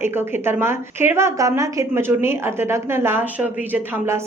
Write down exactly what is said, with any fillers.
એક ખેતરમાં ખેડવા ગામના ખેતમજૂરની અર્ધનગ્ન લાશ વીજ થાંભલા